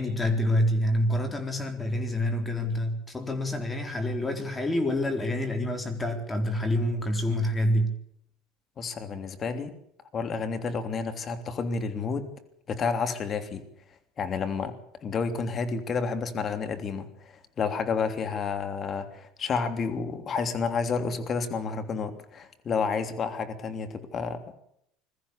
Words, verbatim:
بتاعت دلوقتي يعني مقارنة مثلا بأغاني زمان وكده، انت تفضل مثلا أغاني حاليا الوقت الحالي ولا الأغاني القديمة مثلا بتاعت عبد الحليم وأم كلثوم والحاجات دي؟ بص انا بالنسبه لي حوار الاغاني ده الاغنيه نفسها بتاخدني للمود بتاع العصر اللي هي فيه. يعني لما الجو يكون هادي وكده بحب اسمع الاغاني القديمه. لو حاجه بقى فيها شعبي وحاسس ان انا عايز ارقص وكده اسمع مهرجانات. لو عايز بقى حاجه تانية تبقى